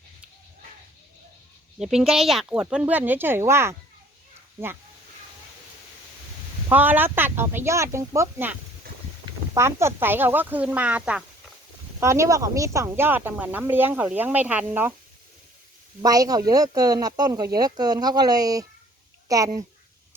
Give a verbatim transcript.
เดี๋ยวปิงแกอยากอวดเพื่อนๆเฉยๆว่าเนี่ยพอเราตัดออกไปยอดจึงปุ๊บเนี่ยความสดใสเขาก็คืนมาจ้ะตอนนี้ว่าเขามีสองยอดแต่เหมือนน้ำเลี้ยงเขาเลี้ยงไม่ทันเนาะใบเขาเยอะเกินนะต้นเขาเยอะเกินเขาก็เลยแกน